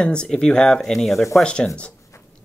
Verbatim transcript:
if you have any other questions.